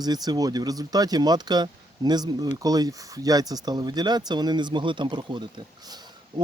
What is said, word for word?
з яйцеводів. В результаті матка, не, коли яйця стали виділятися, вони не змогли там проходити.